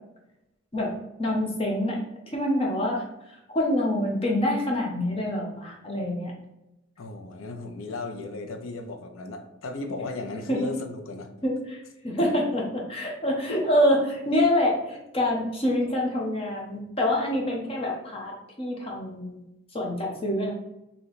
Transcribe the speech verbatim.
แบบนอนเซนส์น่ะที่มันแบบว่าคนเรามันเป็นได้ขนาดนี้เลยเหรอวะอะไรเงี้ยโอ้โหงั้นผมมีเล่าเยอะเลยถ้าพี่จะบอกแบบนั้นนะถ้าพี่บอกว่าอย่างนั้นคือเรื่องสนุกเลยนะเออเนี่ยแหละการชีวิตการทำงานแต่ว่าอันนี้เป็นแค่แบบพาร์ทที่ทำส่วนจัดซื้อ